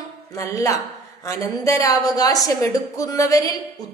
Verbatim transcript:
നല്ല അനന്തരാവകാശം എടുക്കുന്നവരിൽ